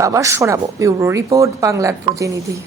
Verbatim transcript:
আবার শোনাবো। Bureau report, বাংলার প্রতিনিধি।